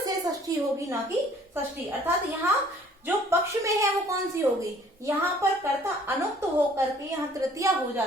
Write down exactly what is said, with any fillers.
से षष्ठी होगी, ना कि षष्ठी। अर्थात यहाँ जो पक्ष में है वो कौन सी होगी, यहाँ पर कर्ता अनुक्त होकर के यहाँ तृतीया हो जाती